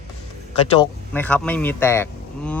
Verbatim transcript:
กระจกนะครับไม่มีแตก